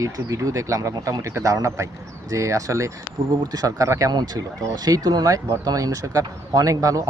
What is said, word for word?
একটু ভিডিও দেখলে আমরা মোটামুটি একটা ধারণা পাই যে আসলে পূর্ববর্তী সরকাররা কেমন ছিল। তো সেই তুলনায় বর্তমান ইউনূস সরকার অনেক ভালো,